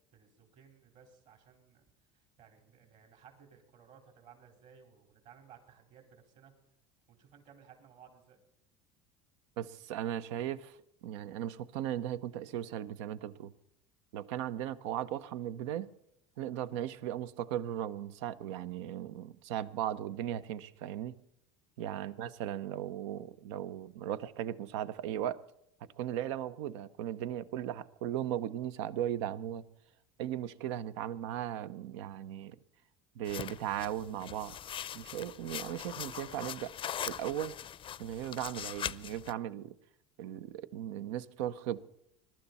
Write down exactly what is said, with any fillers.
بين الزوجين، بس عشان يعني ن- نحدد القرارات هتبقى عامله ازاي، ونتعامل مع التحديات بنفسنا، ونشوف هنكمل حياتنا مع بعض ازاي. بس انا شايف يعني انا مش مقتنع ان ده هيكون تأثيره سلبي زي ما انت بتقول. لو كان عندنا قواعد واضحة من البداية هنقدر نعيش في بيئة مستقرة ونساعد يعني نساعد بعض والدنيا هتمشي، فاهمني؟ يعني مثلا لو لو مراتي احتاجت مساعدة في أي وقت هتكون العيلة موجودة، هتكون الدنيا كل كلهم موجودين يساعدوها يدعموها. أي مشكلة هنتعامل معاها يعني ب- بتعاون مع بعض. أنا شايف إن أنا شايف إن مش هينفع نبدأ في الأول من غير دعم العيلة، من غير دعم ال... ال... الناس بتوع الخبرة.